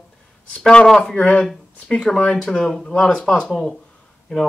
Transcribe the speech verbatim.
spout off your head, speak your mind to the loudest possible, you know,